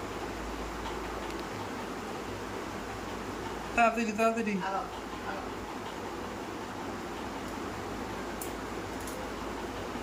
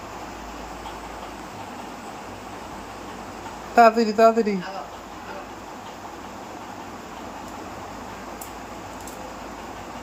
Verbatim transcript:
তাড়াতাড়ি তাড়াতাড়ি